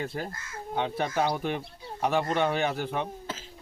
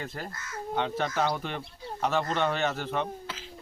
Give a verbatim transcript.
আছে আর চারটা আহত হয়ে আধা পোড়া হয়ে আছে সব।